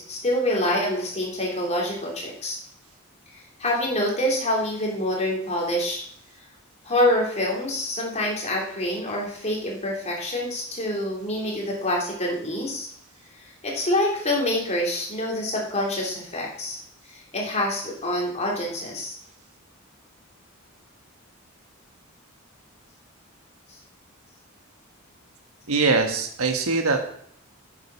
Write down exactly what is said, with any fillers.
still rely on the same psychological tricks. Have you noticed how even modern polished horror films sometimes add grain or fake imperfections to mimic the classical ease? It's like filmmakers know the subconscious effects it has on audiences. Yes, I see that